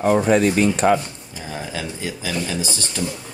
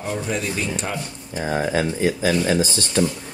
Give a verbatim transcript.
already been cut, uh, and it and, and the system